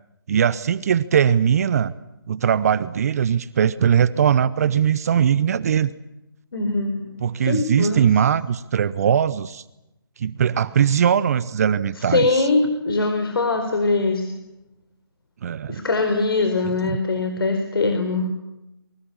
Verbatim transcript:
E assim que ele termina o trabalho dele, a gente pede para ele retornar para a dimensão ígnea dele. Uhum. Porque existem magos trevosos que aprisionam esses elementais. Sim, já ouvi falar sobre isso. É. Escraviza, né? Tem até esse termo.